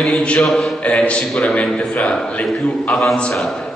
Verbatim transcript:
pomeriggio è sicuramente fra le più avanzate.